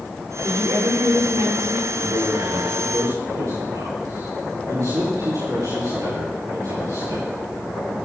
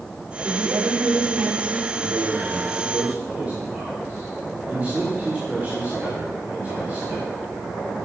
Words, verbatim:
The other name Nancy? Those poison powders. And the safety expressions better and test it.